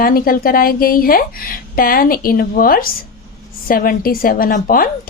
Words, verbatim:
क्या निकल कर आ गई है, tan inverse seventy seven upon